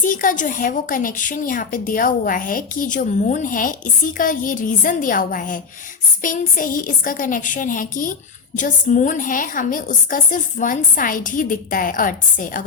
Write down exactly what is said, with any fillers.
इसी का जो है वो कनेक्शन यहाँ पे दिया हुआ है कि जो मून है इसी का ये रीज़न दिया हुआ है, स्पिन से ही इसका कनेक्शन है कि जो मून है हमें उसका सिर्फ वन साइड ही दिखता है अर्थ से।